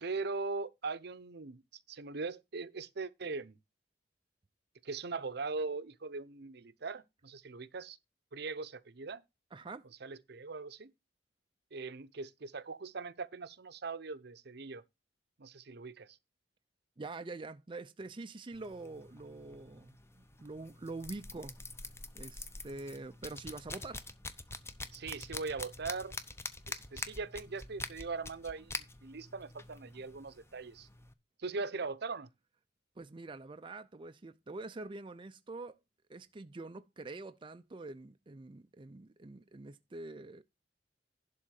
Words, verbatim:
pero hay un, se me olvidó, este, que es un abogado, hijo de un militar, no sé si lo ubicas, Priego se apellida, Ajá. González Priego, algo así, eh, que, que sacó justamente apenas unos audios de Zedillo, no sé si lo ubicas. Ya, ya, ya, este, sí, sí, sí, lo, lo, lo, lo ubico, este, pero sí vas a votar. Sí, sí voy a votar, este, sí, ya, te, ya estoy, te digo, armando ahí mi lista, me faltan allí algunos detalles. ¿Tú sí vas a ir a votar o no? Pues mira, la verdad, te voy a decir, te voy a ser bien honesto, es que yo no creo tanto en, en, en, en, en este